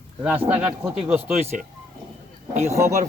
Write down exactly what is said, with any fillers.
রাস্তাঘাট ক্ষতিগ্রস্ত হয়েছে, এই খবর